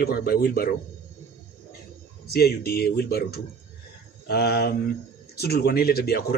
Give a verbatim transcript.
by wheelbarrow. Si ya U D A, wheelbarrow tu. Um, so tulikuwa na ile tabia